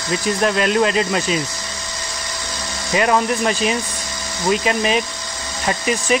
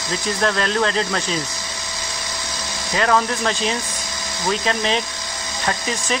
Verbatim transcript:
which is the value added machines. Here on these machines we can make thirty-six